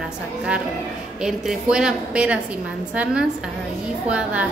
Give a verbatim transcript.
a sacarlo. Entre fueran peras y manzanas, ahí fue a dar.